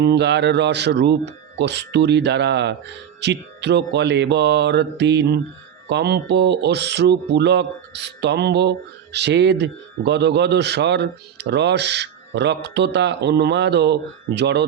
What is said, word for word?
গঙ্গার রস রূপ কস্তুরী দ্বারা চিত্রকলেবর তিন কম্প অশ্রু পুলক স্তম্ভ সেদ গদগদ স্বর রস রক্ততা উন্মাদ ও জড়